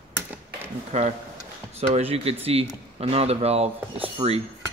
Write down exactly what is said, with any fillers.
Okay, so as you can see, another valve is free.